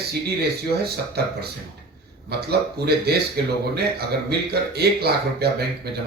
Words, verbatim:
CD ratio है सत्तर percent. मतलब पूरे देश के लोगों ने अगर मिलकर एक लाख रुपया बैंक में जमा